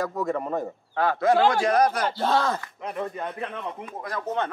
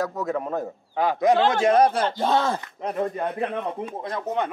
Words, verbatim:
yakubokera muno yo ah to ndo jela ta ja wa ndo jela pira na makungu kanya koma